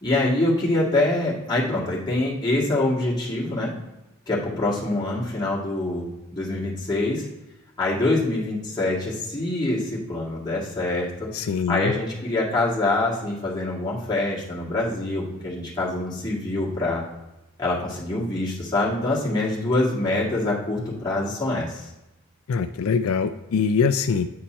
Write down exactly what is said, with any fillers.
E aí eu queria até... Aí pronto, aí tem esse é o objetivo, né? Que é pro próximo ano, final do dois mil e vinte e seis. Aí dois mil e vinte e sete, se esse plano der certo, Sim. aí a gente queria casar, assim, fazendo alguma festa no Brasil, porque a gente casou no civil pra ela conseguir o visto, sabe? Então, assim, minhas duas metas a curto prazo são essas. Ah, que legal. E assim,